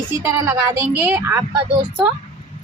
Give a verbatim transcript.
इसी तरह लगा देंगे आपका दोस्तों